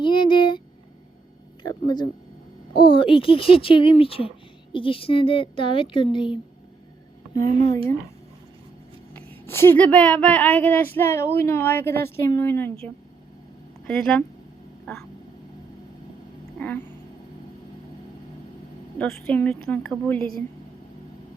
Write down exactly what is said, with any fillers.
Yine de yapmadım. Oh, iki kişi çevrim içi. İkisine de davet göndereyim. Normal oyun. Sizle beraber arkadaşlar oyun o arkadaşlarımla oyun oynayacağım. Hadi lan. Ah. Ah. Dostlarım lütfen kabul edin.